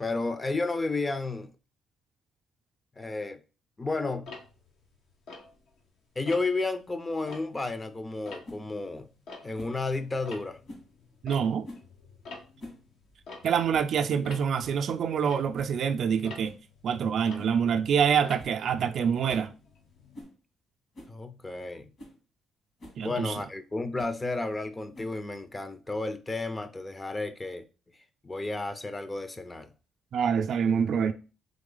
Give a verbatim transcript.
pero ellos no vivían, eh, bueno, ellos vivían como en un vaina, como, como en una dictadura. No, que las monarquías siempre son así, no son como los, los presidentes de que, que cuatro años. La monarquía es hasta que, hasta que muera. Ok. Ya Bueno, Javi, fue un placer hablar contigo y me encantó el tema. Te dejaré que voy a hacer algo de cenar. Vale, está bien, buen provecho.